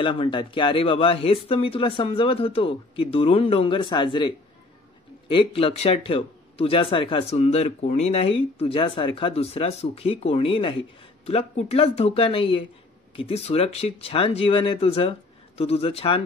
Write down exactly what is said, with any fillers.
त्याला म्हणतात की अरे बाबा हेच तर मी तुला समजवत होतो की दुरून डोंगर साजरे, एक लक्षात ठेव तुझ्यासारखा सुंदर कोणी नाही, तुझ्यासारखा दुसरा सुखी कोणी नाही, तुला कुठलाच धोका नाहीये, किती सुरक्षित छान जीवन आहे तुझं, तू तुझं छान